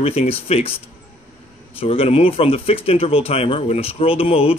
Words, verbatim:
everything is fixed. So we're going to move from the fixed interval timer. We're going to scroll the mode